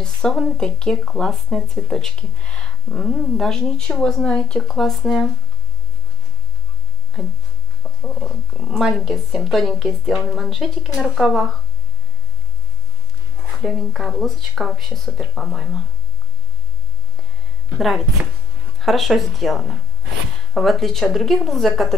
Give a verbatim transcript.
Рисованы такие классные цветочки. М-м, даже ничего, знаете, классные. Маленькие совсем, тоненькие сделаны манжетики на рукавах. Клевенькая блузочка, вообще супер, по-моему. Нравится. Хорошо сделано. В отличие от других блузок, которые